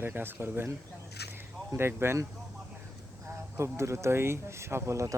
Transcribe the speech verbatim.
কাজ করবেন, দেখবেন খুব দ্রুতই সফলতা